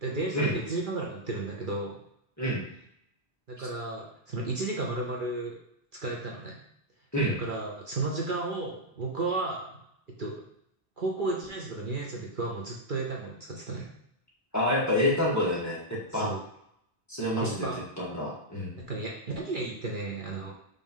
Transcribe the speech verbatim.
で、電車だとうん、いちじかんぐらい乗ってるんだけど、うん、だから、そのいちじかん丸々使えたのね。だうん、から、その時間を僕は、えっと、高校いちねん生とかにねん生の時はもうずっと英単語で使ってたのよ。ああ、やっぱ英単語だよね。鉄板。そう。それはマジで鉄鉄板。板だ。うん。なんかね、何がいいってね、あの、